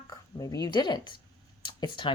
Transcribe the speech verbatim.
Maybe you didn't. It's time